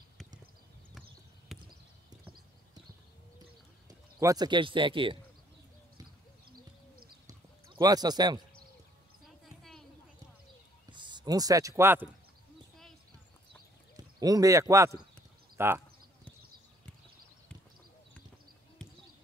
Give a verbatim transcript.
Quantos aqui a gente tem aqui? Quantos nós temos? cento e setenta e quatro? cento e sessenta e quatro? Tá.